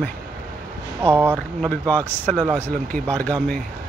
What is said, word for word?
और नबी पाक सल्लल्लाहु अलैहि वसल्लम की बारगाह में